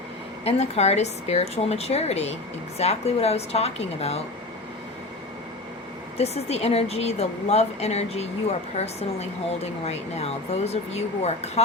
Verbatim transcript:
And the card is spiritual maturity. Exactly what I was talking about. This is the energy, the love energy you are personally holding right now. Those of you who are